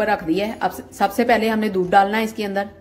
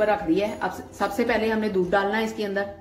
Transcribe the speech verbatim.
रख दिया है। अब सबसे पहले हमने दूध डालना है इसके अंदर।